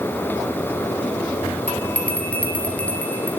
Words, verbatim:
(no speech)